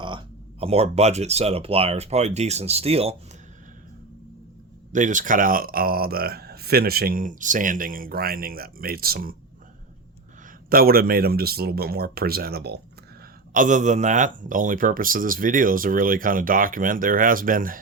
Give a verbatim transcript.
uh, a more budget set of pliers, probably decent steel. They just cut out all the finishing, sanding, and grinding that made some, that would have made them just a little bit more presentable. Other than that, the only purpose of this video is to really kind of document there has been